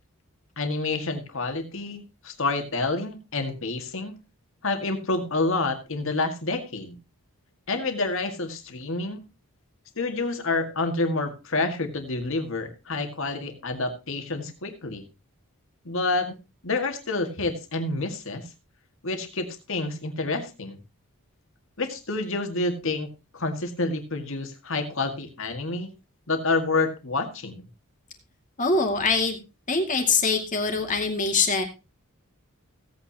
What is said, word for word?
Animation quality, storytelling, and pacing have improved a lot in the last decade. And with the rise of streaming, studios are under more pressure to deliver high quality adaptations quickly. But there are still hits and misses, which keeps things interesting. Which studios do you think consistently produce high quality anime that are worth watching? Oh, I think I'd say Kyoto Animation